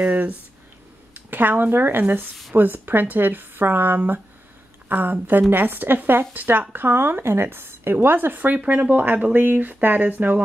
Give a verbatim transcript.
is calendar, and this was printed from um, the nest effect dot com, and it's it was a free printable. I believe that is no